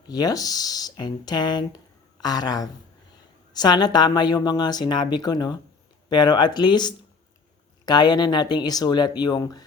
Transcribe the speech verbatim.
Yes, and ten, Arab. Sana tama yung mga sinabi ko, no? Pero at least, kaya na nating isulat yung